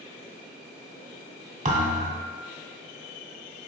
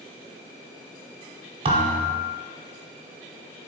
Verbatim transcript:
(no speech)